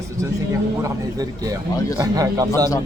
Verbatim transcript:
전 세계 홍보를 한번 해드릴게요. 알겠습니다. 감사합니다.